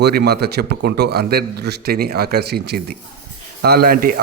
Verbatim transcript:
గోరిమాత చెప్పుకుంటూ అందరి దృష్టిని ఆకర్షించింది. అలాంటి